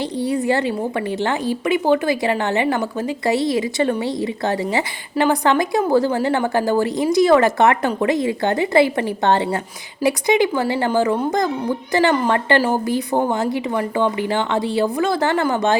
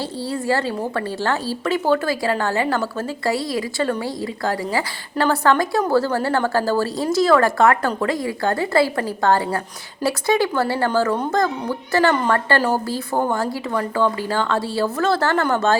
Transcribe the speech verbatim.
ஈஸியாக ரிமூவ் பண்ணிடலாம். இப்படி போட்டு வைக்கிறனால நமக்கு வந்து கை எரிச்சலுமே இருக்காதுங்க. நம்ம சமைக்கும் போது வந்து நமக்கு அந்த ஒரு இஞ்சியோட காட்டம் கூட இருக்காது. ட்ரை பண்ணி பாருங்கள். நெக்ஸ்ட் டிப் வந்து நம்ம ரொம்ப முத்தன மட்டனோ பீஃபோ வாங்கிட்டு வந்துட்டோம் அப்படின்னா அது எவ்வளோ தான் நம்ம வாய்